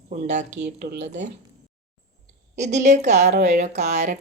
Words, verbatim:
ഉണ്ടാക്കിയിട്ടുള്ളത്. ഇതിലേക്ക് ആറോ ഏഴോ കാര